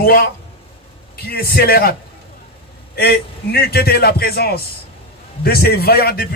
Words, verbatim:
loi qui est scélérate. Et n'eût été la présence de ces vaillants députés